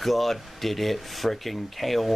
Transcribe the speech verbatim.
God did it freaking hail.